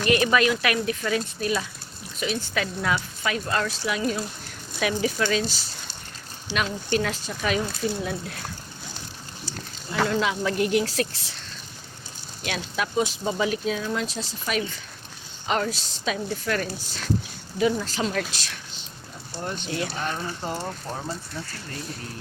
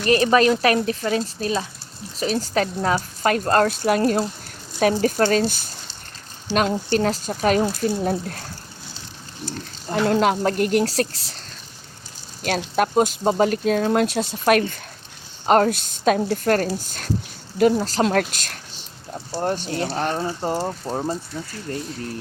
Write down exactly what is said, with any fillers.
Iba yung time difference nila. So instead na five hours lang yung time difference ng Pinas tsaka yung Finland, ano na, magiging six. Yan, tapos babalik na naman siya sa five hours time difference doon na sa March. Tapos, ngayong araw na to, four months na si baby.